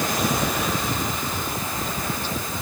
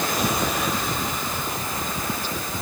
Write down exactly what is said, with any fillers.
(no speech)